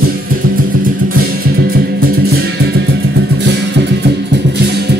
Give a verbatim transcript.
(no speech)